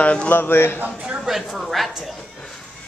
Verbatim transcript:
Uh, lovely. I'm purebred for a rat tail.